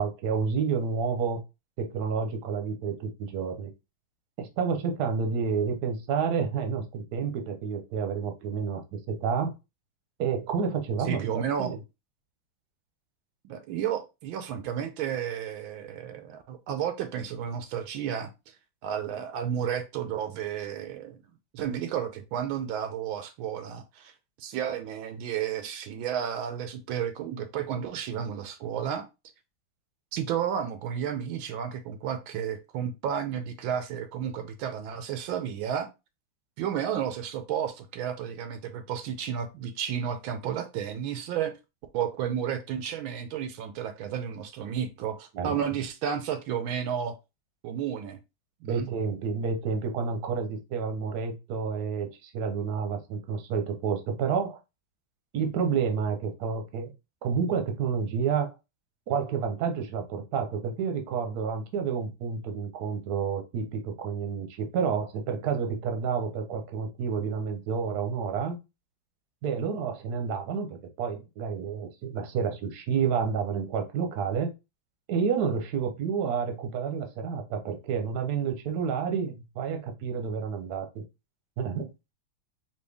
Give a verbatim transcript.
qualche ausilio nuovo tecnologico alla vita di tutti i giorni. E stavo cercando di ripensare ai nostri tempi, perché io e te avremo più o meno la stessa età, e come facevamo Sì, a più o meno. farci. Beh, io, io francamente eh, a a volte penso con nostalgia al, al muretto dove cioè, mi ricordo che quando andavo a scuola, sia alle medie sia alle superiori, comunque poi quando uscivamo da scuola ci trovavamo con gli amici o anche con qualche compagno di classe che comunque abitava nella stessa via, più o meno nello stesso posto, che era praticamente quel posticino vicino al campo da tennis eh, o a quel muretto in cemento di fronte alla casa di un nostro amico, a una Bello. distanza più o meno comune. Bei Mm? tempi, bei tempi, quando ancora esisteva il muretto e ci si radunava sempre al solito posto. Però il problema è che, stavo- che comunque la tecnologia qualche vantaggio ce l'ha portato, perché io ricordo, anch'io avevo un punto di incontro tipico con gli amici, però se per caso ritardavo per qualche motivo di una mezz'ora, un'ora, beh, loro se ne andavano perché poi magari eh, si- la sera si usciva, andavano in qualche locale e io non riuscivo più a recuperare la serata perché non avendo i cellulari vai a capire dove erano andati.